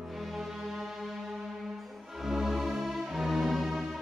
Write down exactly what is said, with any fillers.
(no speech)